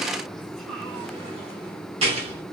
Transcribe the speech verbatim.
(no speech)